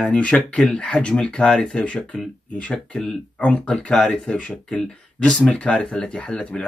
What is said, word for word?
يعني يشكل حجم الكارثة، يشكل يشكل عمق الكارثة، يشكل جسم الكارثة التي حلت بالعراق.